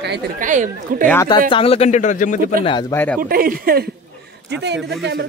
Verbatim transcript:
काहीतरी काय कुठे आता चांगलं कंटेंट राज्यामध्ये पण नाही आज बाहेर कुठे जिथे